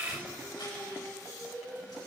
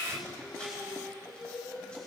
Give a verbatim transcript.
(no speech)